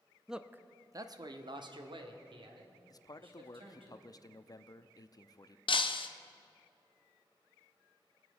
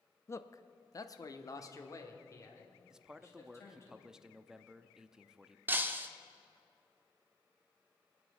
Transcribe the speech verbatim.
Look, that's where you lost your way, he added. As part of the work he published in November eighteen forty.